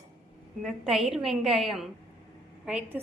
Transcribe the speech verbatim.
இந்த தயிர் வெங்காயம் வைத்து